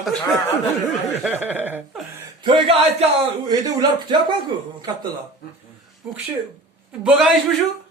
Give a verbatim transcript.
Toyga aytgan, endi ular kutyapman-ku, kattalar. Bu kishi bo'lgan ishmi shu?